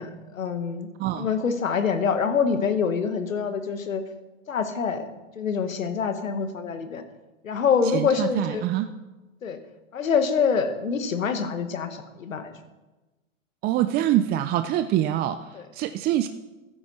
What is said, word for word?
嗯，他们会撒一点料，然后里边有一个很重要的就是榨菜，就那种咸榨菜会放在里边。然后如果咸榨菜，是这啊哈。对，而且是你喜欢啥就加啥，一般来说。哦，这样子啊，好特别哦。对。所以所以